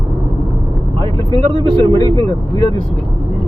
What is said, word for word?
ఇట్లా ఫింగర్ చూపిస్తుంది, middle finger video తీసుకుని